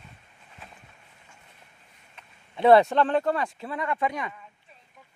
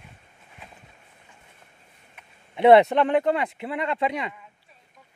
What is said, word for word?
Aduh, assalamualaikum Mas, gimana kabarnya?